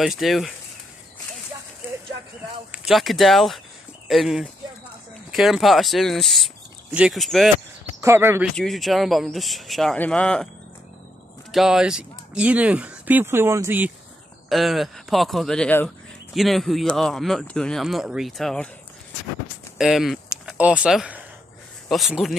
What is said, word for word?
Guys do. Jack, uh, Jack Cadell. Jack Cadell and Kieran Patterson and Jacob Spur. Can't remember his YouTube channel, but I'm just shouting him out. Guys, you know, people who want to see a uh, parkour video, you know who you are. I'm not doing it. I'm not a retard. Um. Also, got some good news.